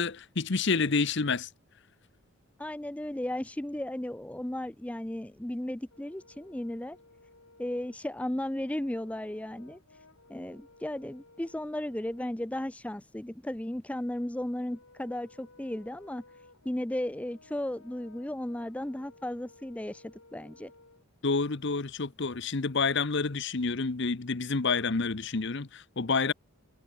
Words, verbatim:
hiçbir şeyle değişilmez. Aynen öyle. Yani şimdi hani onlar yani bilmedikleri için yeniler e, şey anlam veremiyorlar yani. E, yani biz onlara göre bence daha şanslıydık. Tabii imkanlarımız onların kadar çok değildi ama yine de e, çoğu duyguyu onlardan daha fazlasıyla yaşadık bence. Doğru doğru çok doğru. Şimdi bayramları düşünüyorum. Bir bir de bizim bayramları düşünüyorum. O bayram